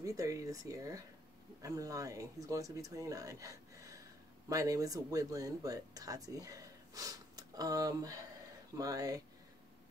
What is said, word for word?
He'll be thirty this year. I'm lying. He's going to be twenty-nine. My name is Woodland, but Tati. Um, my